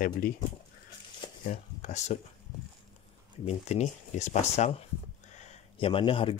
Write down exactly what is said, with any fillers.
saya beli ya, kasut badminton ni dia sepasang, yang mana harga